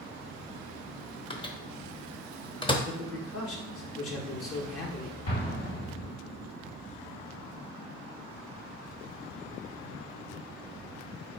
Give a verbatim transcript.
The precautions which have been so happy.